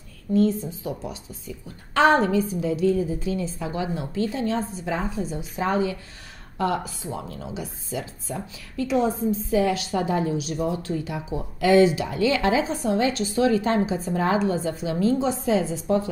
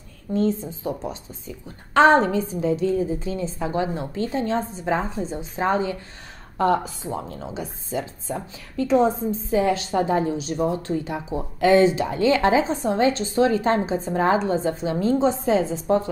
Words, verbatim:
Nisam sto posto sigurna, ali mislim da je dvije hiljade trinaesta. godina u pitanju. Ja sam se vratila iz Australije a, slomljenog srca. Pitala sam se šta dalje u životu i tako e, dalje. A rekla sam već u story time kad sam radila za Flamingose, za Spotlight